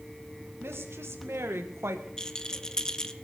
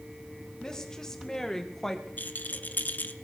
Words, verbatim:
Mistress Mary quite